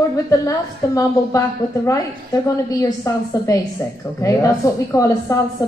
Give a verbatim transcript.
with the left, the mambo back with the right, they're going to be your salsa basic, okay? Yeah. That's what we call a salsa